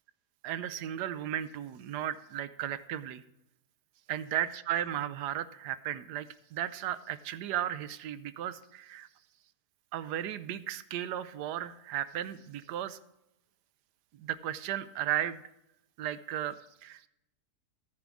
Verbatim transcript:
and a single woman too, not like collectively. And that's why Mahabharat happened. Like that's our, actually our history, because a very big scale of war happened because the question arrived, like uh,